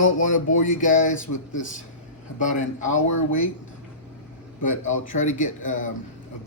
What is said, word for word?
I don't want to bore you guys with this about an hour wait, but I'll try to get um,